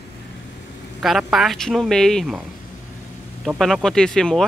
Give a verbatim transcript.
O cara parte no meio, irmão. Então, para não acontecer morte,